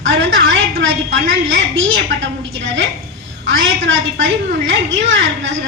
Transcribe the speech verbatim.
அவர் வந்து ஆயிரத்தி தொள்ளாயிரத்தி பன்னெண்டுல பிஏ பட்டம் முடிக்கிறாரு. ஆயிரத்தி தொள்ளாயிரத்தி பதிமூணுல நியூயார்க்